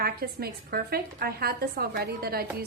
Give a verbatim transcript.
Practice makes perfect. I had this already that I'd used